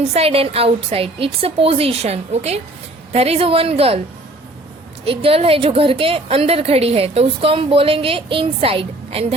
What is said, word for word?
inside and outside. It's a position. Okay, there is a one girl. एक girl है जो घर के अंदर खड़ी है, तो उसको हम बोलेंगे inside. And